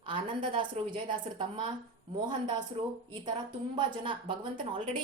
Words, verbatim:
ಆನಂದದಾಸರು, ವಿಜಯದಾಸರು ತಮ್ಮ, ಮೋಹನ್ ದಾಸರು, ಈ ತರ ತುಂಬಾ ಜನ ಭಗವಂತನ ಆಲ್ರೆಡಿ